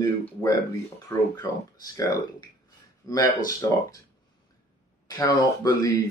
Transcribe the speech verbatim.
New Webley Pro Comp skeletal, metal stocked. Cannot believe